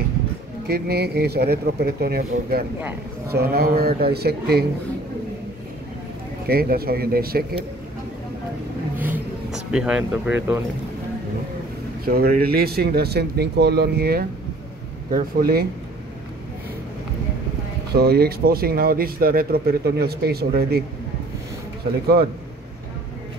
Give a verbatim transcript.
Kidney is a retroperitoneal organ. Yeah. So now we're dissecting. Okay, that's how you dissect it. It's behind the peritoneum. So we're releasing the ascending colon here carefully. So you're exposing now, this is the retroperitoneal space already sa likod.